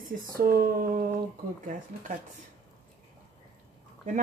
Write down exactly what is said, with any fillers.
This is so good, guys. Look at